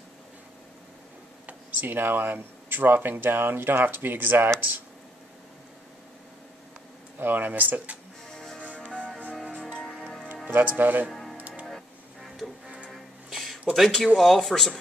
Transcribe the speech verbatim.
See, now I'm dropping down. You don't have to be exact. Oh, and I missed it. But that's about it. Well, thank you all for supporting.